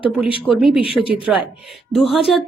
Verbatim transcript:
police কর্মী বিশ্বজিৎ রায় দু হাজার